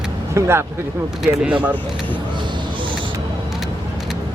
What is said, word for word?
Nga, pwede mo pagyalim na marunong.